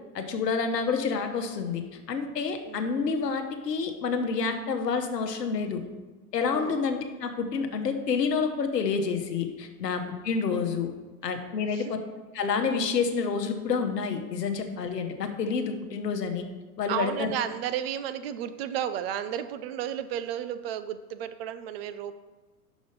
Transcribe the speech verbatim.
అది చూడాలన్నా కూడా చిరాకొస్తుంది. అంటే అన్ని వాటికి మనం రియాక్ట్ అవ్వాల్సిన అవసరం లేదు. ఎలా ఉంటుందంటే నా పుట్టిన అంటే తెలియనోళ్ళకి కూడా తెలియజేసి, నా పుట్టినరోజు ఆహ్, నేనైతే కొంతమందికి అలానే విష్ చేసిన రోజులు కూడా ఉన్నాయి. నిజం చెప్పాలి అంటే. నాకు తెలీదు పుట్టినరోజని. వాళ్ళు పెడతారు. అవునండి. అందరివి మనకి గుర్తుండవు గదా! అందరి పుట్టినరోజులు, పెళ్లి రోజులు ప గుర్తుపెట్టుకోవడానికి మనమేం రో